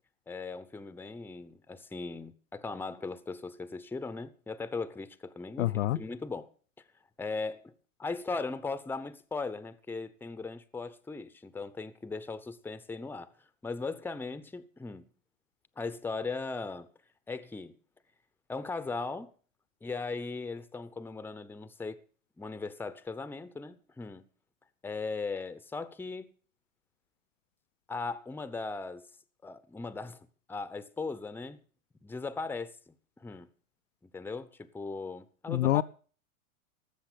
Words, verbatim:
É um filme bem, assim, aclamado pelas pessoas que assistiram, né? E até pela crítica também. Enfim, é um Aham. filme muito bom. É, a história, eu não posso dar muito spoiler, né? Porque tem um grande plot twist. Então tem que deixar o suspense aí no ar. Mas basicamente, a história é que é um casal, e aí eles estão comemorando ali, não sei, um aniversário de casamento, né? É, só que a, uma das, a- uma das, a, a esposa, né, desaparece. Entendeu? Tipo, ela desaparece. No...